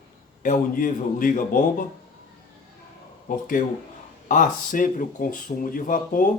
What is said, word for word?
é o nível liga-bomba, porque há sempre o consumo de vapor